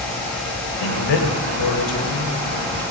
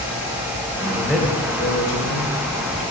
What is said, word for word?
Vero, hai ragione.